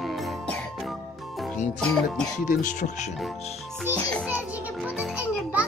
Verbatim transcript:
Painting, let me see the instructions. See, it says you can put it in your backpack.